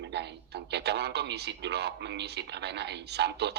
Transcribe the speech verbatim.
ไม่ได้ตั้งใจแต่ว่ามันก็มีสิทธิ์อยู่หรอกมันมีสิทธิ์อะไรนะไอ้สามตัว